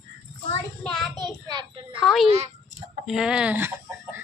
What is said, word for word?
hi